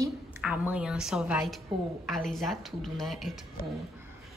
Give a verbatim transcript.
E amanhã só vai, tipo, alisar tudo, né? É tipo...